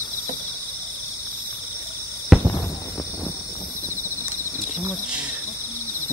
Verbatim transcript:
気持ち